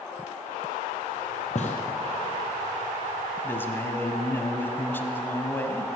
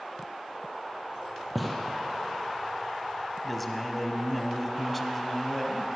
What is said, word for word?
Does my neighbor know that Moses is on the way?